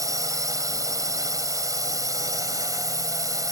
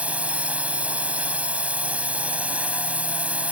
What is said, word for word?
(no speech)